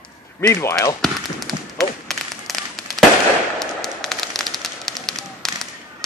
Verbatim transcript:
Meanwhile, oh.